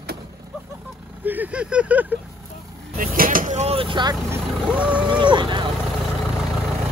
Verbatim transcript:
The camper, all the tractors is doing right now.